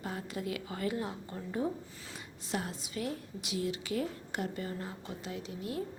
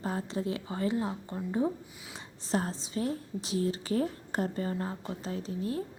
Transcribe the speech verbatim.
ಪಾತ್ರೆಗೆ ಆಯಿಲ್ನ ಹಾಕ್ಕೊಂಡು ಸಾಸಿವೆ, ಜೀರಿಗೆ, ಕರಿಬೇವನ್ನ ಹಾಕ್ಕೋತಾ ಇದ್ದೀನಿ.